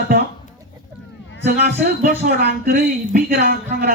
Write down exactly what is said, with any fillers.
to. Sengasih bos orang kiri bigra kangra